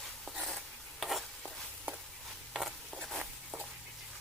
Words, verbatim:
(no speech)